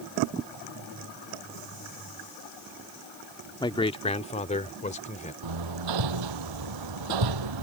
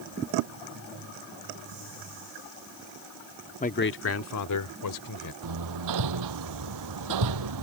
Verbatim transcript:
My great-grandfather was convicted.